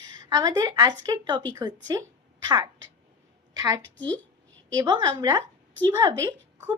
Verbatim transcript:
আমাদের আজকের টপিক হচ্ছে ঠাট। ঠাট কি এবং আমরা কিভাবে খুব